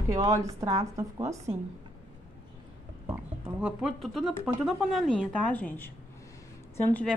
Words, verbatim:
Porque óleo, extrato, então ficou assim. Ó, então vou pôr tudo, põe tudo na panelinha, tá, gente? Se eu não tiver